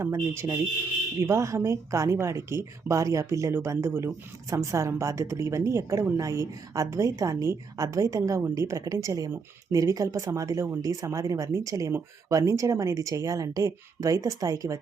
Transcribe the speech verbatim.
సంబంధించినవి. వివాహమే కానివాడికి భార్య, పిల్లలు, బంధువులు, సంసారం, బాధ్యతలు ఇవన్నీ ఎక్కడ ఉన్నాయి? అద్వైతాన్ని అద్వైతంగా ఉండి ప్రకటించలేము. నిర్వికల్ప సమాధిలో ఉండి సమాధిని వర్ణించలేము. వర్ణించడం అనేది చేయాలంటే ద్వైత స్థాయికి